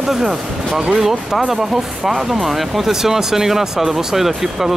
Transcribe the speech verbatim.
Viado. Bagulho lotado, abarrofado, mano. E aconteceu uma cena engraçada. Eu vou sair daqui por causa